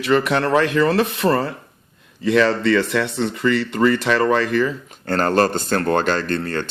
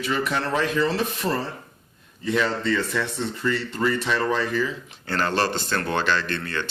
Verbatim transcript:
drill kind of right here on the front. You have the Assassin's Creed three title right here, and I love the symbol. I gotta give me a